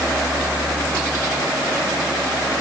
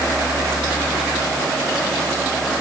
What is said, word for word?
(no speech)